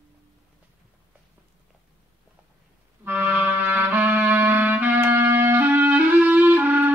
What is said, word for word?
(no speech)